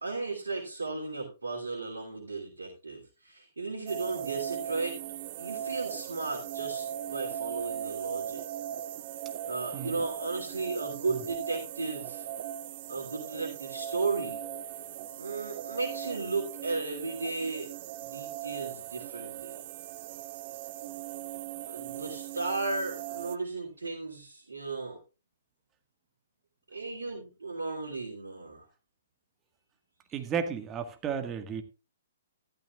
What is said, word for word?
I think it's like solving a puzzle along with the detective. Even if you don't guess it right, you feel smart just by following the logic. Uh, you know, honestly, a good detective, a good detective story mm, makes you look at everyday details differently. The star noticing things, you know, you normally ignore. Exactly. After